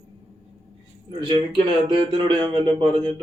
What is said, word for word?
ക്ഷമിക്കണേ, അദ്ദേഹത്തിനോട് ഞാൻ വല്ലതും പറഞ്ഞിട്ട്